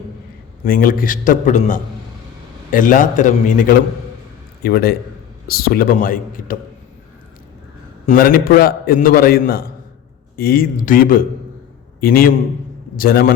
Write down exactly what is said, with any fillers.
നിങ്ങൾക്ക് ഇഷ്ടപ്പെടുന്ന എല്ലാത്തരം മീനുകളും ഇവിടെ സുലഭമായി കിട്ടും. നരണിപ്പുഴ എന്ന് പറയുന്ന ഈ ദ്വീപ് ഇനിയും ജനമന